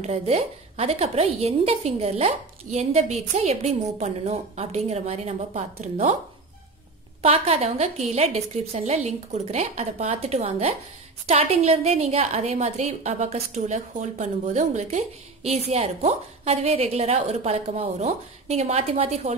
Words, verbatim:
பண்றது, அதுக்கப்புறம் எந்த ஃபிங்கர்ல எந்த பீட்ஸை எப்படி மூவ் பண்ணணும் அப்படிங்கிற மாதிரி நம்ம பார்த்திருந்தோம். பார்க்காதவங்க கீழே டிஸ்கிரிப்ஷன்ல லிங்க் கொடுக்குறேன், அதை பார்த்துட்டு வாங்க. ஸ்டார்டிங்ல இருந்தே நீங்க அதே மாதிரி அபாக்கஸ் டூல ஹோல்ட் பண்ணும்போது உங்களுக்கு ஈஸியா இருக்கும். அதுவே ரெகுலரா ஒரு பழக்கமா வரும். நீங்க மாத்தி மாத்தி ஹோல்ட்